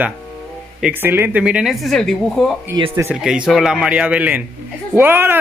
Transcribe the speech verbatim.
Excelente, miren, este es el dibujo y este es el que hizo la María Belén. ¡Wow!